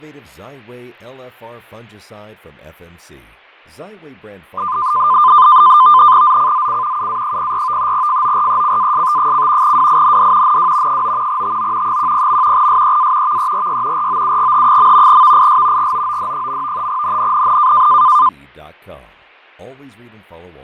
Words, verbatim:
innovative Xyway L F R fungicide from F M C. Xyway brand fungicides are the first and only out-plant corn fungicides to provide unprecedented, season-long, inside-out foliar disease protection. Discover more grower and retailer success stories at xyway dot ag dot f m c dot com. Always read and follow all